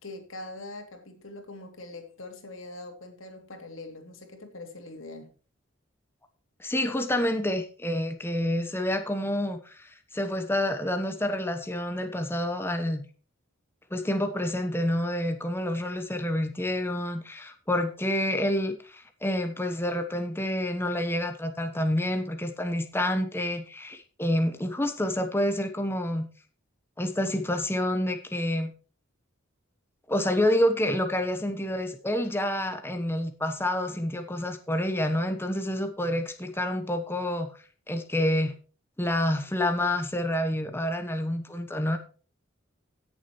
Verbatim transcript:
que cada capítulo como que el lector se vaya dado cuenta de los paralelos. No sé qué te parece la idea. Sí, justamente, eh, que se vea cómo se fue esta- dando esta relación del pasado al pues tiempo presente, ¿no? De cómo los roles se revirtieron, por qué él, eh, pues de repente no la llega a tratar tan bien, por qué es tan distante. Em, y justo, o sea, puede ser como esta situación de que, o sea, yo digo que lo que haría sentido es, él ya en el pasado sintió cosas por ella, ¿no? Entonces eso podría explicar un poco el que la flama se reavivara en algún punto, ¿no?